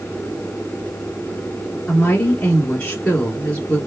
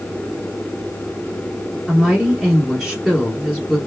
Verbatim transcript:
A mighty anguish filled his bosom.